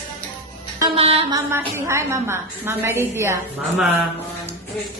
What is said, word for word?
Mama, Mama, say hi, Mama. Mama, Lydia. Mama.